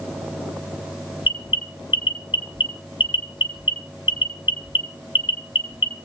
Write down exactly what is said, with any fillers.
(no speech)